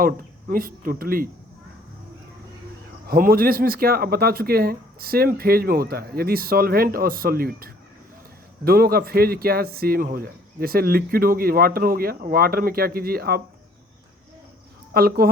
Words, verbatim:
Out means totally. Homogeneous means क्या, अब बता चुके हैं, सेम फेज में होता है। यदि सॉल्वेंट और सॉल्यूट दोनों का फेज क्या है, सेम हो जाए। जैसे लिक्विड होगी, वाटर हो गया, वाटर में क्या कीजिए आप, अल्कोहल